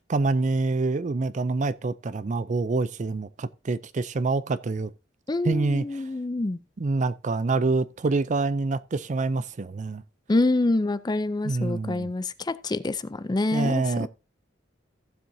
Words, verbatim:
たまに梅田の前通ったら、まあ、ごーごーいちでも買ってきてしまおうかというう気にーん。なんかなるトリガーになってしまいますよね。うーん、わかりまうす、わかりん。ます。キャッチーですもんね。そええう。